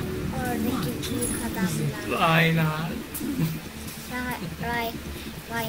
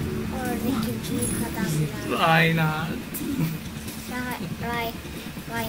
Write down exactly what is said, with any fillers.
Oradaki büyük adamlar. Aynen. Ray, Ray, Ray.